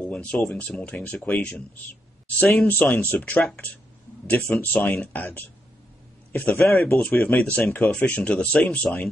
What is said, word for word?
when solving simultaneous equations. Same sign subtract, different sign add. If the variables we have made the same coefficient are the same sign,